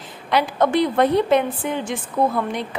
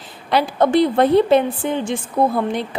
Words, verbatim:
and अभी वही pencil जिसको हमने